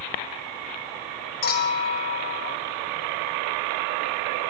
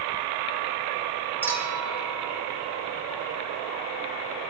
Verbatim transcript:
(no speech)